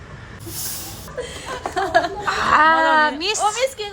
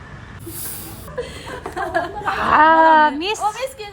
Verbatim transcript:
Ah, miss.